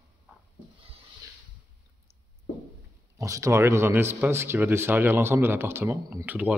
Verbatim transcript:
Ensuite, on va arriver dans un espace qui va desservir l'ensemble de l'appartement, donc tout droit